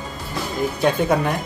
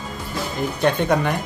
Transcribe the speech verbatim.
एक कैसे करना है